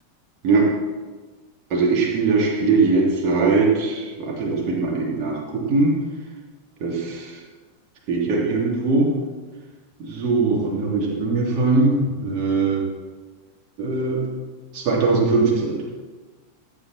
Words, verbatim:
Ja, also ich spiele das Spiel jetzt seit, warte, lass mich mal eben nachgucken. Das steht ja irgendwo. So, wann habe ich angefangen? Äh, äh, zwanzig fünfzehn.